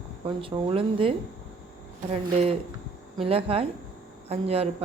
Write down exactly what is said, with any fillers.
கொஞ்சம் உளுந்து, ரெண்டு மிளகாய், அஞ்சாறு